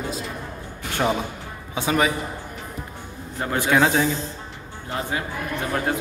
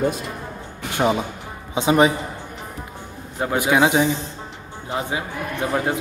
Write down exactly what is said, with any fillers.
इंशाल्लाह। हसन भाई कुछ कहना चाहेंगे? लाज़िम ज़बरदस्त